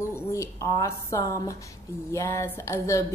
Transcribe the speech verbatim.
Absolutely awesome. Yes, the